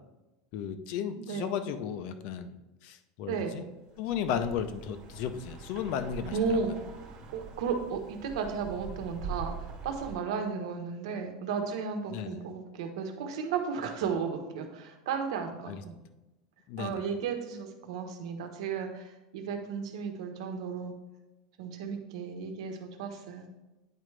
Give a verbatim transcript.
그 찐 찌셔 네. 가지고 약간 뭐라 해야 되지? 네. 수분이 많은 걸 좀 더 드셔 보세요. 수분 많은 게 맛있더라고요. 오. 어 그럼 어 이때까지 제가 먹었던 건 다 바싹 말라 있는 거였는데 나중에 한번 꼭 네네. 먹어볼게요. 그래서 꼭 싱가포르 가서 먹어볼게요. 다른 데 안 가고. 알겠습니다. 어 네네. 얘기해 주셔서 고맙습니다. 지금 입에 군침이 돌 정도로 좀 재밌게 얘기해서 좋았어요.